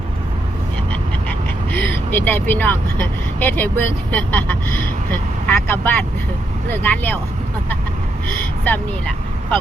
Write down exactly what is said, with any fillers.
เป็นได้พี่น้องเฮ็ดให้เบิ่งหากลับบ้านเลิกงานแล้วซ้ำนี่ล่ะ